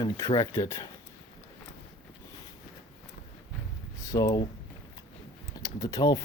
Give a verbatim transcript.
and correct it. So the telephone